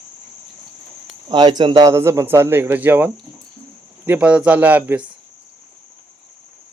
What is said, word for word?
आयचं दादाचं पण चाललं इकडं जेवण. दीपाचा चाललाय अभ्यास.